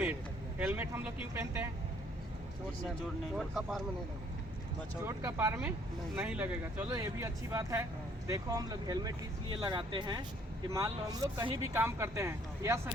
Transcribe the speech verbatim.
Helmet हम लोग क्यों पहनते हैं? चोट नहीं, चोट का पार में नहीं लगेगा, चोट का पार में नहीं, नहीं लगेगा। चलो ये भी अच्छी बात है। देखो हम लोग हेलमेट इसलिए लगाते हैं कि मान लो हम लोग कहीं भी काम करते हैं या